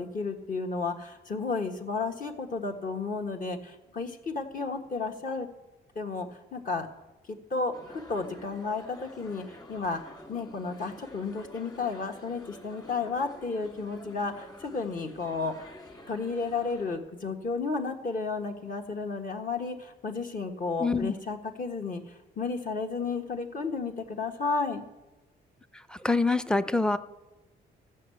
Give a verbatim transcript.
できるっていうのは、すごい素晴らしいことだと思うので、こう意識だけを持ってらっしゃるでも、なんかきっとふと時間が空いた時に、今ね、この、あ、ちょっと運動してみたいわ、ストレッチしてみたいわっていう気持ちがすぐにこう取り入れられる状況にはなってるような気がするので、あまりご自身こうプレッうん。シャーかけずに、無理されずに取り組んでみてください。わかりました。今日は